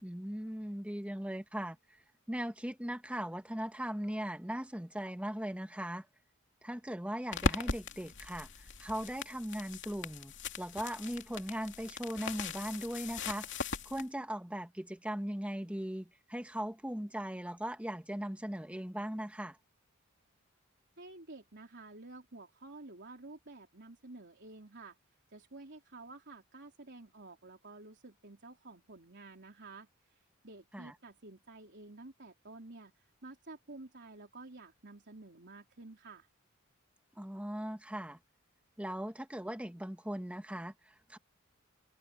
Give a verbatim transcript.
อืมดีจังเลยค่ะแนวคิดนักข่าววัฒนธรรมเนี่ยน่าสนใจมากเลยนะคะถ้าเกิดว่าอยากจะให้เด็กๆค่ะเขาได้ทำงานกลุ่มแล้วก็มีผลงานไปโชว์ในหมู่บ้านด้วยนะคะควรจะออกแบบกิจกรรมยังไงดีให้เขาภูมิใจแล้วก็อยากจะนำเสนอเองบ้างนะคะให้เด็กนะคะเลือกหัวข้อหรือว่ารูปแบบนำเสนอเองค่ะจะช่วยให้เขาอะค่ะกล้าแสดงออกแล้วก็รู้สึกเป็นเจ้าของผลงานนะคะเด็กที่ตัค่ะ ดสินใจเองตั้งแต่ต้นเนี่ยมักจะภูมิใจแล้วก็อยากนำเสนอมากขึ้นค่ะ อ๋อค่ะแล้วถ้าเกิดว่าเด็กบางคนนะคะ